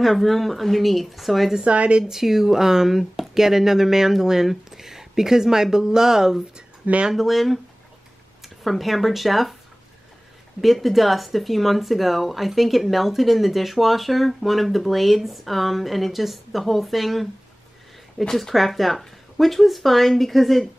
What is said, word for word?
have room underneath, so I decided to um, get another mandolin because my beloved mandolin from Pampered Chef bit the dust a few months ago. I think it melted in the dishwasher, one of the blades, um, and it just, the whole thing, it just crapped out, which was fine because it